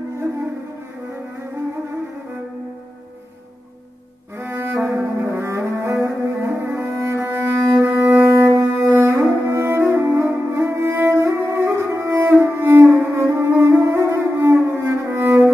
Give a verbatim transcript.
(no speech)